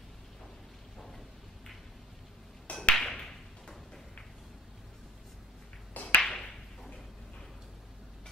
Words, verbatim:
(no speech)